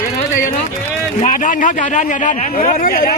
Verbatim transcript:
อย่าดันครับอย่าดันอย่าดัน